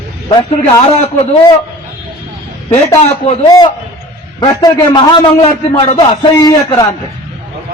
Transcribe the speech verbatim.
ಭ್ರಷ್ಟರಿಗೆ ಹಾರ ಹಾಕೋದು, ಪೇಟ ಹಾಕೋದು, ಭ್ರಷ್ಟರಿಗೆ ಮಹಾಮಂಗಳಾರತಿ ಮಾಡೋದು ಅಸಹ್ಯಕರ ಅಂತೆ.